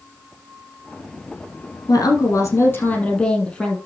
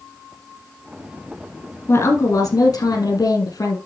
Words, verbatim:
My uncle lost no time in obeying the friendly